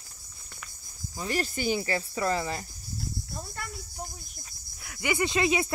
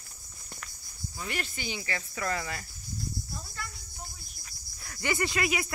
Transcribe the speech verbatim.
Вон, видишь, синенькая встроенная. А вон там есть повыше. Здесь еще есть